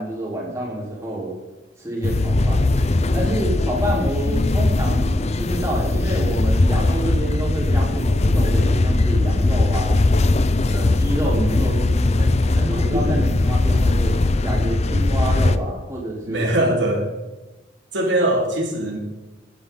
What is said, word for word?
就是晚上的时候吃一些炒饭，但是炒饭我通常吃到，因为我们亚洲这边都会加不同的肉类，像是羊肉啊、呃鸡肉、牛肉都是可以，但是我不知道在你们那边会加一些青蛙肉啊，或者是没有的。这边哦，其实